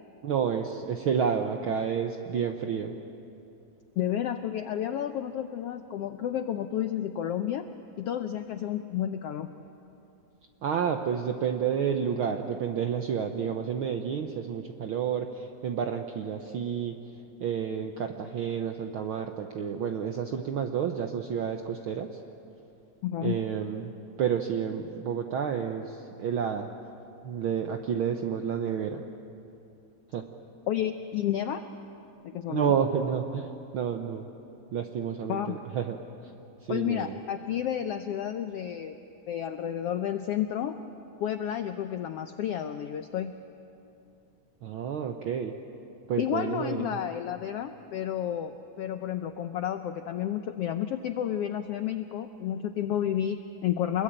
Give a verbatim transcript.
No, es, es helado, acá es bien frío. De veras, porque había hablado con otras personas, como creo que como tú dices, de Colombia, y todos decían que hacía un buen de calor. Ah, pues depende del lugar, depende de la ciudad. Digamos, en Medellín sí hace mucho calor, en Barranquilla sí, en Cartagena, Santa Marta, que bueno, esas últimas dos ya son ciudades costeras. Ajá. Em, pero sí, en Bogotá es helada. Le- aquí le decimos la nevera. Oye, ¿y neva? De casualidad. No, no, no, no, lastimosamente no. Pues Sí, no, mira, no. aquí de las ciudades de, de alrededor del centro, Puebla, yo creo que es la más fría donde yo estoy. Ah, ok. Pues Igual bueno, no es ahí. la heladera, pero, pero por ejemplo, comparado, porque también mucho, mira, mucho tiempo viví en la Ciudad de México y mucho tiempo viví en Cuernavaca.